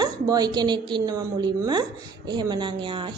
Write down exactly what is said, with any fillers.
බොයි කෙනෙක් ඉන්නවා මුලින්ම. එහෙමනම් එයා